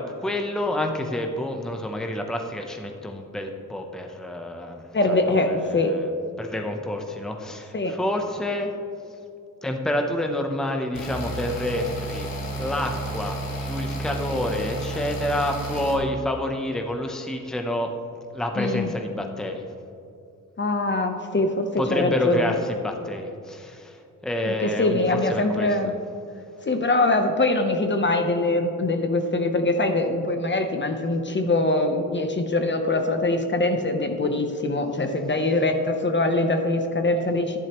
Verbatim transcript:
quello, anche se, boh, non lo so, magari la plastica ci mette un bel po' per, per, cioè, eh, sì. per decomporsi, no? Sì. Forse temperature normali, diciamo, terrestri, l'acqua, più il calore, eccetera, puoi favorire con l'ossigeno la presenza mm. di batteri. Ah, sì, forse potrebbero crearsi batteri. Eh, sì, abbia sempre... Sì, però poi io non mi fido mai delle, delle questioni, perché sai, poi magari ti mangi un cibo dieci giorni dopo la sua data di scadenza ed è buonissimo, cioè se dai retta solo alle date di scadenza dei cibi